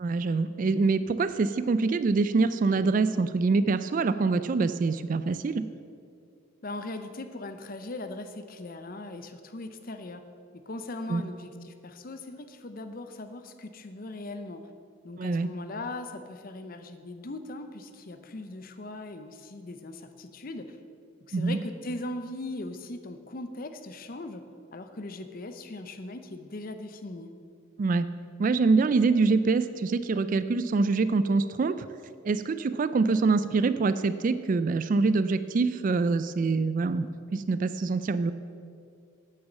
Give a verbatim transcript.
Ouais, j'avoue et mais pourquoi c'est si compliqué de définir son adresse entre guillemets «perso» alors qu'en voiture, bah, c'est super facile? Bah, en réalité, pour un trajet, l'adresse est claire hein, et surtout extérieure. Mais concernant un Mmh. objectif perso, c'est vrai qu'il faut d'abord savoir ce que tu veux réellement. Donc Ouais, à ce ouais. moment-là, ça peut faire émerger des doutes, hein, puisqu'il y a plus de choix et aussi des incertitudes. Donc c'est vrai que Mmh. tes envies et aussi ton contexte changent, alors que le G P S suit un chemin qui est déjà défini. Ouais. Ouais, j'aime bien l'idée du G P S, tu sais, qui recalcule sans juger quand on se trompe. Est-ce que tu crois qu'on peut s'en inspirer pour accepter que, bah, changer d'objectif, heu, c'est voilà, on puisse ne pas se sentir bloqué?